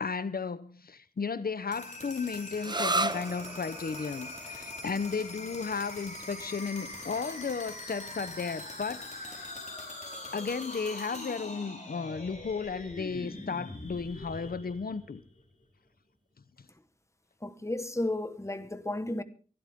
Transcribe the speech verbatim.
and uh, you know they have to maintain certain kind of criterions, and they do have inspection and all the steps are there, but again they have their own uh, loophole and they start doing however they want to. Okay, so like the point you made.